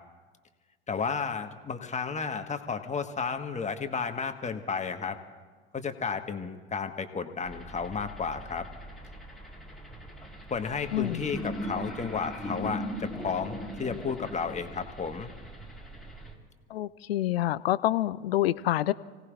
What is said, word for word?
แต่ว่าบางครั้งอะถ้าขอโทษซ้ำหรืออธิบายมากเกินไปอะครับก็จะกลายเป็นการไปกดดันเขามากกว่าครับควรให้พื้นที่กับเขาจนกว่าเขาอะจะพร้อมที่จะพูดกับเราเองครับผมโอเคค่ะก็ต้องดูอีกฝ่ายด้วย